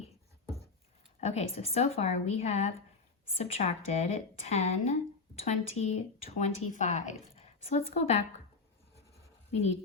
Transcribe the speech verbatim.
Okay, so, so far we have subtracted ten, twenty, twenty-five. So let's go back. We need